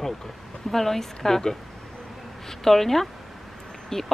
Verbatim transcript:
Walońska Długa. Sztolnia.